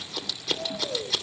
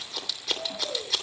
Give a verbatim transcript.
(no speech)